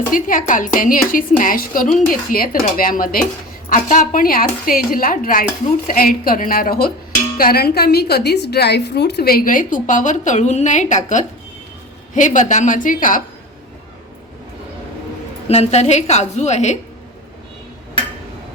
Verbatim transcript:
व्यवस्थित ह्या कालक्यांनी अशी स्मॅश करून घेतली आहेत रव्यामध्ये। आता आपण या स्टेजला ड्रायफ्रूट्स ॲड करणार आहोत, कारण का मी कधीच ड्रायफ्रूट्स वेगळे तुपावर तळून नाही टाकत। हे बदामाचे काप, नंतर हे काजू आहे,